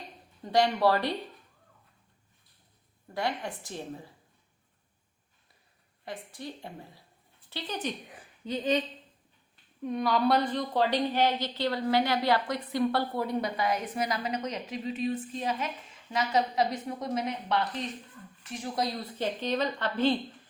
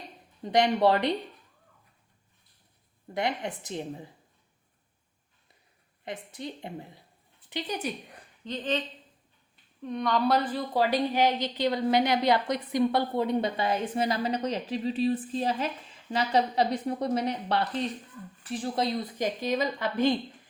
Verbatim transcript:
then body, then H T M L. H T M L. ठीक है जी, ये एक नॉर्मल जो कोडिंग है, ये केवल मैंने अभी आपको एक सिंपल कोडिंग बताया, इसमें ना मैंने कोई एट्रीब्यूट यूज़ किया है ना कभी अभी इसमें कोई मैंने बाकी चीज़ों का यूज़ किया, केवल अभी